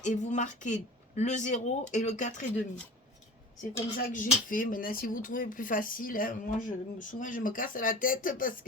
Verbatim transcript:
et vous marquez le zéro et le quatre et demi. C'est comme ça que j'ai fait. Maintenant, si vous trouvez plus facile, hein, moi, je, souvent, je me casse la tête parce